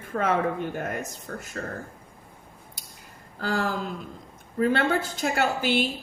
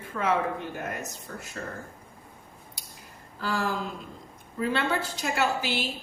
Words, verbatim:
proud of you guys for sure. Um, remember to check out the